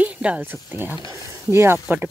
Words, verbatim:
डाल सकते हैं आप। ये आप पर